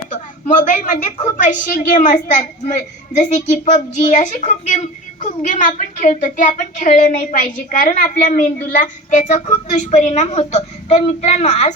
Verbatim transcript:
Mobile मध्ये खूप असे गेम असतात जसे की पबजी, असे खूप गेम खूप गेम आपण खेळतो. ते आपण खेळले नाही पाहिजे कारण आपल्या मेंदूला त्याचा खूप दुष्परिणाम होतो. तर मित्रांनो, आज